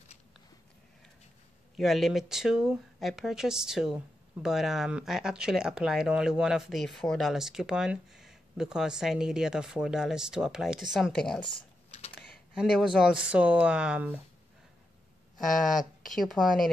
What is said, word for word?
Your limit two, I purchased two, but um, I actually applied only one of the four dollar coupon because I need the other four dollars to apply to something else. And there was also um, a coupon in